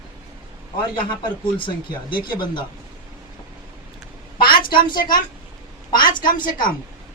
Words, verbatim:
और यहाँ पर कुल संख्या देखिए बंदा पांच कम से कम पांच कम से कम